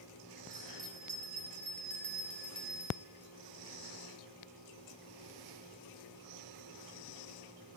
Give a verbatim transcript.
(no speech)